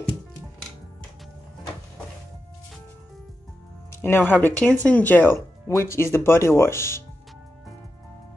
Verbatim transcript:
And now I have the cleansing gel, which is the body wash.